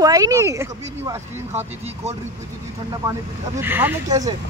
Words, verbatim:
हुआ ही नहीं। कभी नहीं आइसक्रीम खाती थी, कोल्ड ड्रिंक पीती थी, ठंडा पानी पीती थी, अभी दिखाने कैसे